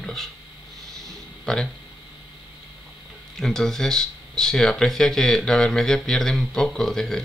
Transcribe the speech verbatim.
¿vale? Entonces se aprecia que la Avermedia pierde un poco desde